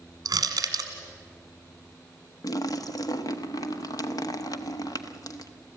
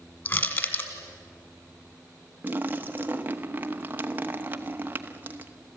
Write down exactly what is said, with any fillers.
(no speech)